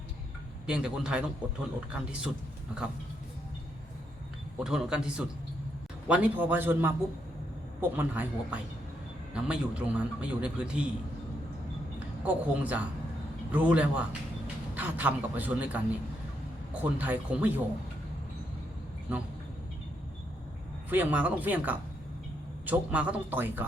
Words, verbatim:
เพียงแต่คนไทยต้องอดทนอดกลั้นที่สุดนะครับอดทนอดกลั้นที่สุดวันนี้พอประชาชนมาปุ๊บพวกมันหายหัวไปนะไม่อยู่ตรงนั้นไม่อยู่ในพื้นที่ก็คงจะรู้แล้วว่าถ้าทำกับประชาชนด้วยกันนี่คนไทยคงไม่ยอมเนาะเฟี้ยงมาก็ต้องเฟี้ยงกลับชกมาก็ต้องต่อยกลับ